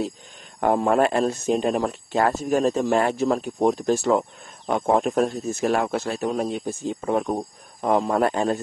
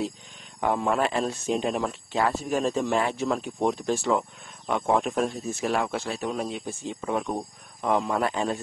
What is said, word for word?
మన అనాలిసిస్ ఏంటంటే మనకి క్యాసివ్ గాని అయితే మ్యాక్సిమం మనకి ఫోర్త్ ప్లేస్లో క్వార్టర్ ఫైనల్స్కి తీసుకెళ్లే అవకాశాలు అయితే ఉందని చెప్పేసి ఇప్పటివరకు మన అనాలిసిస్